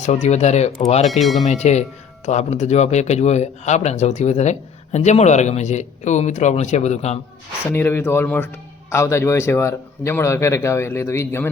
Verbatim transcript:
સૌથી વધારે વાર કયું ગમે છે તો આપણે તો જવાબ એક જ હોય, આપણે સૌથી વધારે જમણવાર ગમે છે. એવું મિત્રો આપણું છે બધું કામ. શનિ રવિ તો ઓલમોસ્ટ આવતા જ હોય છે વાર, જમણવાર ક્યારેક આવે એટલે તો એ જ ગમે.